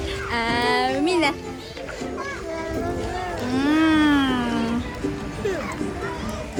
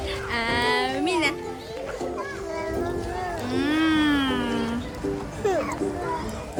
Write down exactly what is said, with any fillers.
À, Mina. Mm.